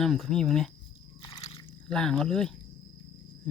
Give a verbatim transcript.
น้ำก็มีมั้งเนี่ยล่างเอาเลย